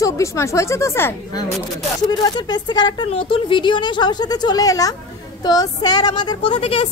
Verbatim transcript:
চব্বিশ মাস হয়েছে তো স্যার? সুবীর ওয়াচের পেজ থেকে আরেকটা নতুন ভিডিও নিয়ে সবার সাথে চলে এলাম। তো স্যার আমাদের কোথা থেকে